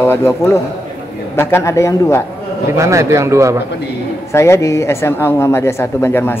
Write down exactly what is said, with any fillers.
Bawa dua puluh. Bahkan ada yang dua. Di mana itu yang dua, Pak? Saya di S M A Muhammadiyah satu Banjarmasin.